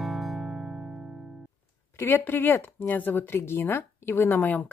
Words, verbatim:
Привет-привет! Меня зовут Регина, и вы на моем